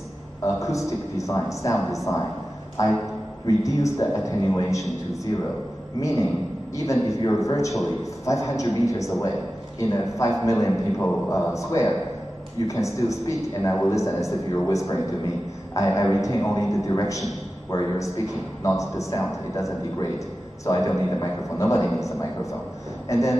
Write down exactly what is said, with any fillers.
acoustic design, sound design, I reduce the attenuation to zero, meaning even if you're virtually five hundred meters away in a five million people uh, square, you can still speak and I will listen as if you're whispering to me. I, I retain only the direction where you're speaking, not the sound. It doesn't degrade. So I don't need a microphone. Nobody needs a microphone. And then